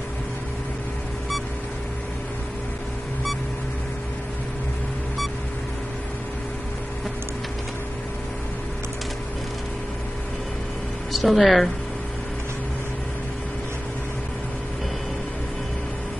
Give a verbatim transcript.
Still there.